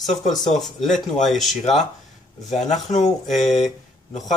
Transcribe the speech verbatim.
סוף כל סוף לתנועה ישירה, ואנחנו אה, נוכל